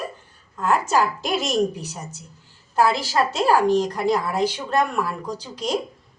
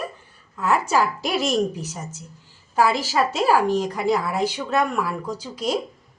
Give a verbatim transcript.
আর চারটে ring piece আছে। তারই সাথে আমি এখানে আড়াইশো গ্রাম মানকচুকে